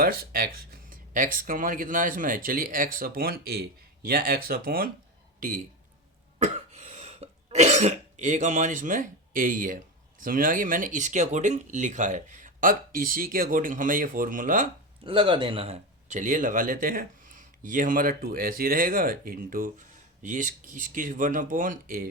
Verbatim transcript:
Inverse x, x का मान कितना है इसमें, चलिए एक्स अपॉन ए या एक्स अपॉन टी, ए का मान इसमें ए ही है, समझ आ गई, मैंने इसके अकॉर्डिंग लिखा है। अब इसी के अकॉर्डिंग हमें ये फॉर्मूला लगा देना है, चलिए लगा लेते हैं। ये हमारा टू ऐसे ही रहेगा इंटू ये इसकी वन अपॉन ए